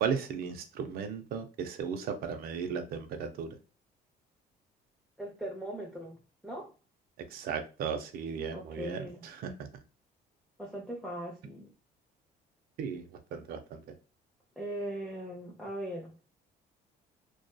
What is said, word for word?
¿Cuál es el instrumento que se usa para medir la temperatura? El termómetro, ¿no? Exacto, sí, bien, Ok, muy bien. bastante fácil. Sí, bastante, bastante. Eh, a ver.